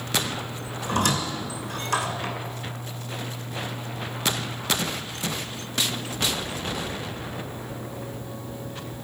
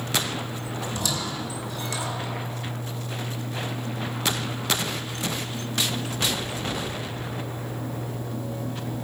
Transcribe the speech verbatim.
(no speech)